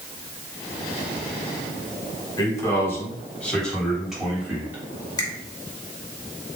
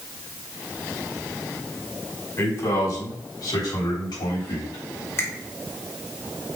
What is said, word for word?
eight thousand six hundred twenty feet.